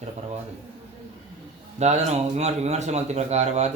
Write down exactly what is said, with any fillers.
ನಿರಪರವಾದದ್ದು. ದಾದನು ವಿಮರ್ಶ ವಿಮರ್ಶೆ ಮಲ್ತಿ ಪ್ರಕಾರವಾದ